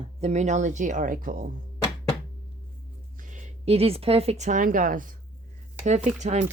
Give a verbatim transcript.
the Moonology Oracle. It is perfect time, guys. Perfect time